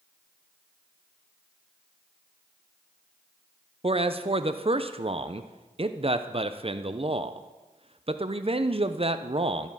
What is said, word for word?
For as for the first wrong, it doth but offend the law. But the revenge of that wrong